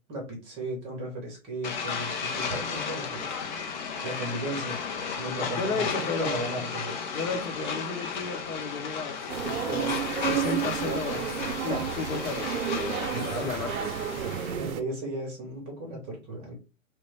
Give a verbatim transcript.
Una pizzetta, un refresquito, la convivencia. Yo lo he hecho pero la verdad. Yo lo he hecho pero yo he hecho para llevar sesenta dólares. No, cincuenta dólares. Ese ya es un poco una tortura.